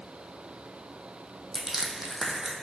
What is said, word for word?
(no speech)